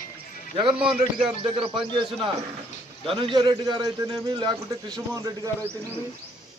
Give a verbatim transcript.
జగన్మోహన్ రెడ్డి గారి దగ్గర పనిచేసిన ధనంజయ రెడ్డి గారు అయితేనేమి, లేకుంటే కృష్ణమోహన్ రెడ్డి గారు అయితేనేమి,